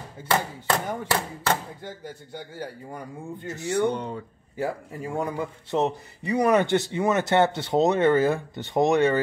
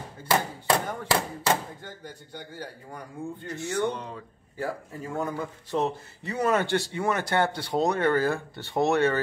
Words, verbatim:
Exactly. So now what you do, exactly, that's exactly that. You want to move your just heel. Slow. Yep. And you want to move. So you want to just, you want to tap this whole area, this whole area.